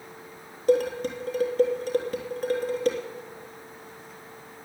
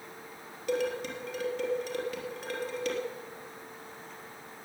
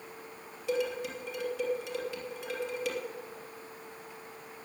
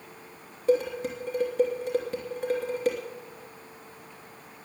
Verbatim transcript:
(no speech)